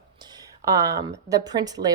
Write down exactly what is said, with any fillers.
Um, the print label